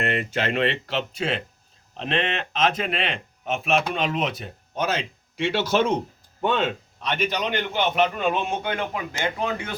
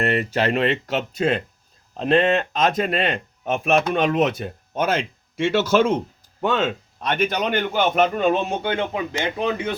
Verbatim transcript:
ચાયનો એક કપ છે અને આ છે ને અફલાટૂન હલવો છે. ઓરાઈટ, તે તો ખરું, પણ આજે ચાલો ને એ લોકો અફલાટૂન હલવો મોકલી લો, પણ બે ત્રણ દિવસ